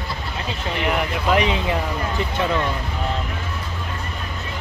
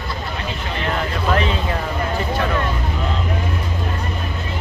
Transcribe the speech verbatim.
Yeah, they're buying um, chicharron.